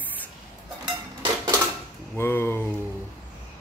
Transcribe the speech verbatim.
Whoa.